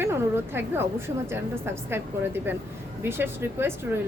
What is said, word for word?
অনুরোধ থাকবে অবশ্যই আমার চ্যানেলটা সাবস্ক্রাইব করে দিবেন, বিশেষ রিকোয়েস্ট রইল।